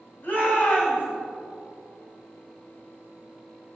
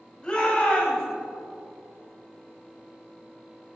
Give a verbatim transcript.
Live!